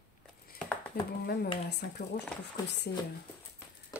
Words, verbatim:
Mais bon, même à cinq euros, je trouve que c'est euh,